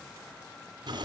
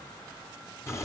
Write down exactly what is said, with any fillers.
(no speech)